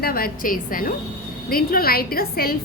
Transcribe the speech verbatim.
Work చేశాను. దీంట్లో లైట్గా సెల్ఫ్